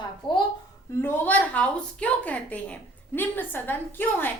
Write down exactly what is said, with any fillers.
को lower house क्यों कहते हैं, निम्न सदन क्यों है,